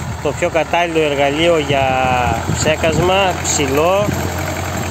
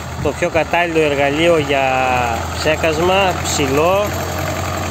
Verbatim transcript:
Το πιο κατάλληλο εργαλείο για ψέκασμα, ψηλό,